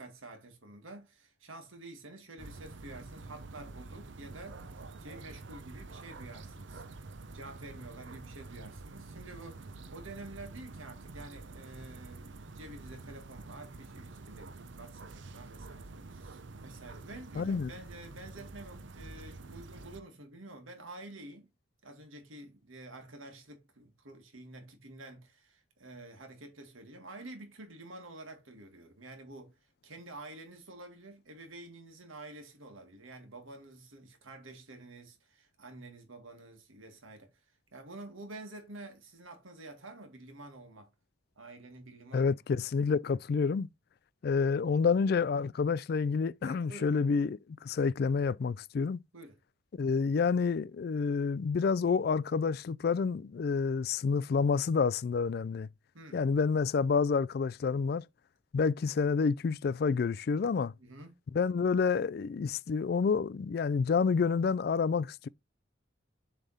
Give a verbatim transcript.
birkaç saatin sonunda. Şanslı değilseniz şöyle bir ses duyarsınız. Hatlar bozuk ya da şey meşgul gibi bir şey duyarsınız. Cevap vermiyorlar gibi bir şey duyarsınız. Şimdi bu o dönemler değil ki artık. Yani e, cebinizde telefon var, bir şey işte WhatsApp var vesaire. Mesela ben, ben e, benzetmem e, uygun bulur musunuz bilmiyorum. Ben aileyi az önceki e, arkadaşlık pro, şeyinden tipinden e, hareketle söyleyeceğim. Aileyi bir tür liman olarak da görüyorum. Yani bu kendi aileniz de olabilir, ebeveyninizin ailesi de olabilir. Yani babanız, kardeşleriniz, anneniz, babanız vesaire. Yani bunu, bu benzetme sizin aklınıza yatar mı? Bir liman olmak. Ailenin bir liman. Evet, kesinlikle katılıyorum. Ee, ondan önce arkadaşla ilgili şöyle bir kısa ekleme yapmak istiyorum. Buyurun. Ee, yani e, biraz o arkadaşlıkların e, sınıflaması da aslında önemli. Hı. Yani ben mesela bazı arkadaşlarım var. Belki senede iki üç defa görüşüyoruz ama hı hı. ben böyle isti onu yani canı gönülden aramak istiyorum.